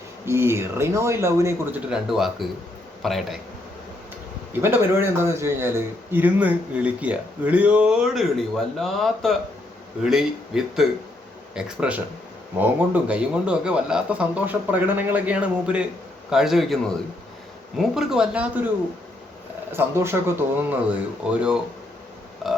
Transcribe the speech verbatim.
ഈ റിനോയ് ലവിനെ കുറിച്ചിട്ട് രണ്ട് വാക്ക് പറയട്ടെ. ഇവൻ്റെ പരിപാടി എന്താണെന്ന് വെച്ച് കഴിഞ്ഞാൽ ഇരുന്ന് വിളിക്കുക, വിളിയോട് വിളി, വല്ലാത്ത വിളി വിത്ത് എക്സ്പ്രഷൻ, മുഖം കൊണ്ടും കൈയും കൊണ്ടും ഒക്കെ വല്ലാത്ത സന്തോഷ പ്രകടനങ്ങളൊക്കെയാണ് മൂപ്പര് കാഴ്ചവെക്കുന്നത്. മൂപ്പർക്ക് വല്ലാത്തൊരു സന്തോഷമൊക്കെ തോന്നുന്നത് ഓരോ